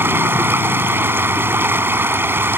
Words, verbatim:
(no speech)